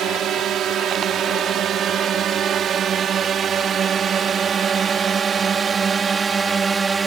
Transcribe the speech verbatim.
(no speech)